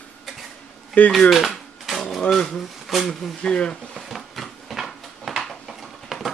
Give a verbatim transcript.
He good. Oh, on the computer.